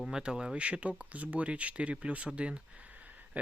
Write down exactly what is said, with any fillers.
Металевий щиток в зборі чотири плюс один.